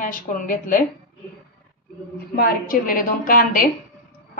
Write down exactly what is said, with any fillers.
Mash करून घेतलंय. बारीक चिरलेले दोन कांदे,